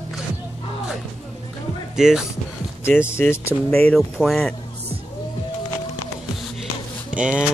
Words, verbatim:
This, this is tomato plants. And